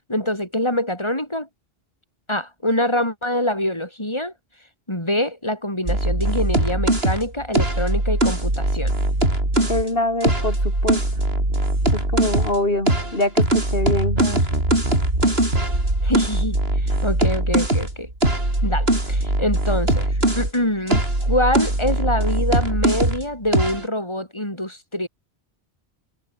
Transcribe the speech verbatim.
Entonces, ¿qué es la mecatrónica? A, una rama de la biología. B, la combinación de ingeniería mecánica, electrónica y computación. Es la B, por supuesto. Es como obvio, ya que escuché bien. ok, ok, ok, ok. Dale. Entonces, ¿cuál es la vida media de un robot industrial?